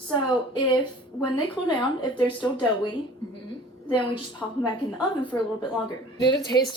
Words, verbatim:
So if, when they cool down, if they're still doughy, mm-hmm. then we just pop them back in the oven for a little bit longer. Do the taste